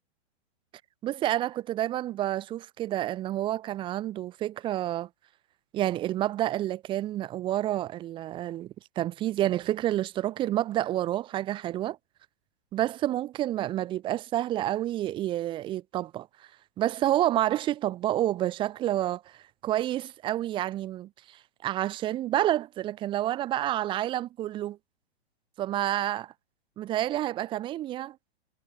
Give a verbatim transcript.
بُصّي، أنا كنت دايمًا باشوف كده إن هو كان عنده فكرة يعني المبدأ اللي كان ورا ال التنفيذ، يعني الفكر الاشتراكي المبدأ وراه حاجة حلوة، بس ممكن ما ما بيبقاش سهل أوي ي يتطبّق، بس هو ما عرفش يطبّقه بشكل كويس أوي يعني م عشان بلد، لكن لو أنا بقى على العالم كلّه، فما متهيأ لي هيبقى تمام يعني.